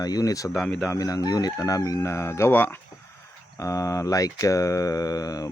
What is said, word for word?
unit sa dami-dami ng unit na naming nagawa. Uh, like uh,